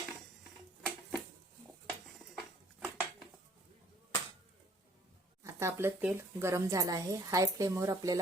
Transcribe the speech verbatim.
आता आपलं तेल गरम झालं आहे. हाय फ्लेमवर आपल्याला